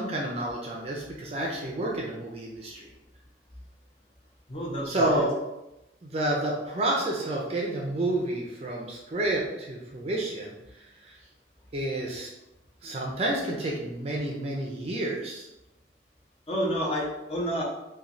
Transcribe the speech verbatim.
some kind of knowledge on this because I actually work in the movie industry. Oh, that's great. So the the process of getting a movie from script to fruition is sometimes can take many many years. Oh no, I oh no,